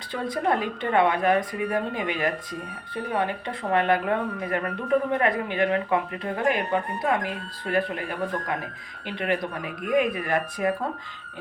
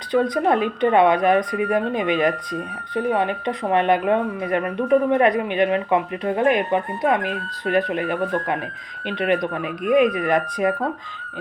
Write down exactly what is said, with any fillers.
চলছে না লিফটের আওয়াজ, আর সিঁড়িতে আমি নেমে যাচ্ছি। অ্যাকচুয়ালি অনেকটা সময় লাগলো মেজারমেন্ট, দুটো রুমের আজকে মেজারমেন্ট কমপ্লিট হয়ে গেলে এরপর কিন্তু আমি সোজা চলে যাব দোকানে, ইন্টেরিয়র দোকানে গিয়ে এই যে যাচ্ছি এখন।